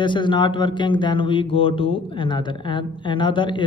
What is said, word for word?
this is not working, then we go to another, and another is